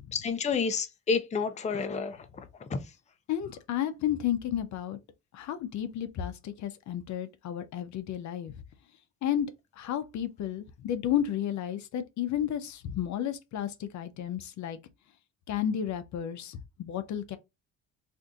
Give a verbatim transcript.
centuries, it not forever. And I have been thinking about how deeply plastic has entered our everyday life and how people they don't realize that even the smallest plastic items like candy wrappers, bottle caps